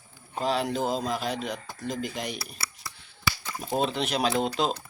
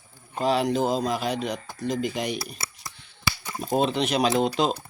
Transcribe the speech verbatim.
Kuhaan luo mga kaidol at lubi kay makurito na siya maluto.